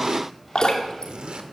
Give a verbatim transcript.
(no speech)